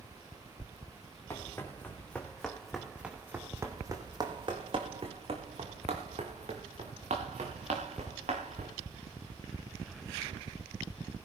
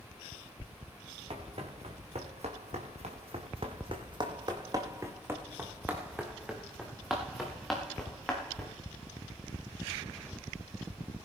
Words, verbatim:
(no speech)